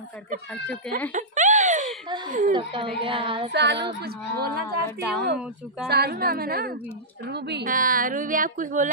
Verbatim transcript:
करके थक चुके हैं। सबका हो गया सालू कुछ बोलना चाहती हो? हो चुका है ना, रूबी। हाँ रूबी आप कुछ बोलना